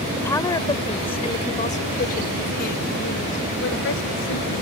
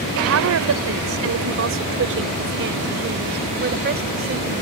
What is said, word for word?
The hammer of the police and the convulsive twitching of his hand were the first symptoms